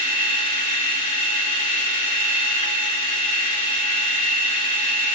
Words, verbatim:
(no speech)